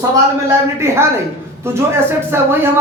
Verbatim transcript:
सवाल में लायबिलिटी है नहीं, तो जो एसेट्स है वही हमारे